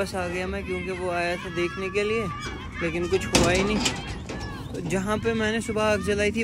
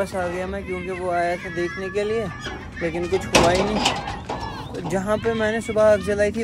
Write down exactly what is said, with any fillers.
बस आ गया मैं, क्योंकि वो आया था देखने के लिए लेकिन कुछ हुआ ही नहीं। तो जहाँ पे मैंने सुबह आग जलाई थी